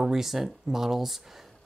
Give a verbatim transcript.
recent models.